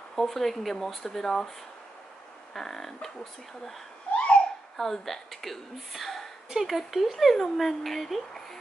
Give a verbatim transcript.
Hopefully I can get most of it off, and we'll see how that how that goes. So I got this little man ready.